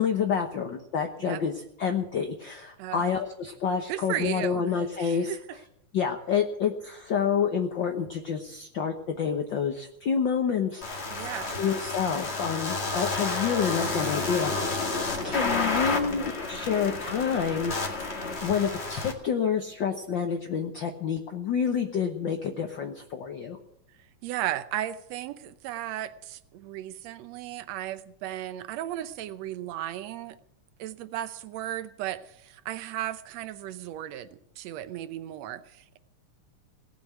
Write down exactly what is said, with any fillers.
leave the bathroom. That jug Yep. is empty. Oh, I also splash good for cold water you. on my face. Yeah, it, it's so important to just start the day with those few moments Yeah. to yourself. Um, I, I really like that idea. Can you share a time when a particular stress management technique really did make a difference for you? Yeah, I think that recently I've been, I don't want to say relying is the best word, but I have kind of resorted to it maybe more.